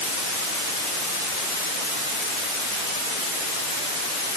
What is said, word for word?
(no speech)